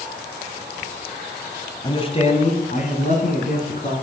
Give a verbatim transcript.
understanding. I have nothing against the